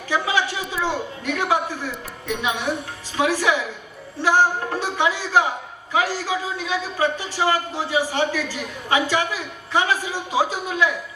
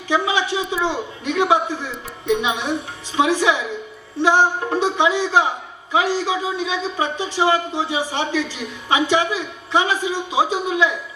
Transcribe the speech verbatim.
ಕೆಮ್ಮಲಕ್ಷೇತ್ರರು ನಿಗಲು ಬರ್ತಿದ್ದು ಎನ್ನನ್ನು ಸ್ಮರಿಸಾರು ಒಂದು ಕಳಿಯುಗ ಕಳಿಯುಗ ನಿಗಲಿಗೆ ಪ್ರತ್ಯಕ್ಷವಾದ ತೋಚ ಸಾಧ್ಯ ಅಂಚಾದ್ರೆ ಕನಸಲು ತೋಚೊಂದಿಲ್ಲ